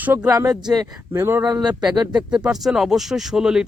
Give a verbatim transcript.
একশো গ্রামের যে মেমোরিয়ালের প্যাকেট দেখতে পাচ্ছেন অবশ্যই ষোলো লিটার